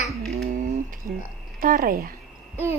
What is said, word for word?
Hmm, bentar ya.